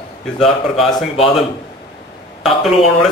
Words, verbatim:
ਜਥੇਦਾਰ ਪ੍ਰਕਾਸ਼ ਸਿੰਘ ਬਾਦਲ ਟੱਕ ਲਵਾਉਣ ਵਾਲੇ